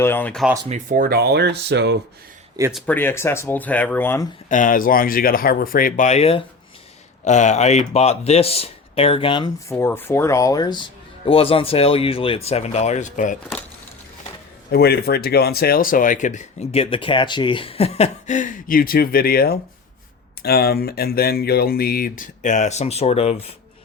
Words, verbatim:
It only cost me four dollars, so it's pretty accessible to everyone, uh, as long as you got a Harbor Freight by you. Uh, I bought this air gun for four dollars. It was on sale, usually it's seven dollars, but I waited for it to go on sale so I could get the catchy YouTube video. Um, and then you'll need uh, some sort of